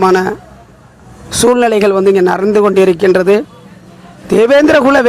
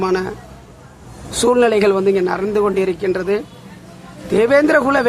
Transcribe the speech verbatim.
மான சூழ்நிலைகள் வந்து இங்கே நடந்து கொண்டிருக்கின்றது. தேவேந்திர குல